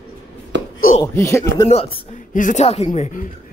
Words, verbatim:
Oh, he hit me in the nuts. He's attacking me.